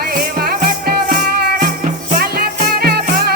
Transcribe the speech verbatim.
(no speech)